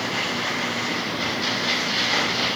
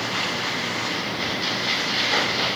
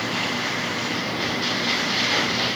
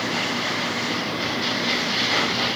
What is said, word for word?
(no speech)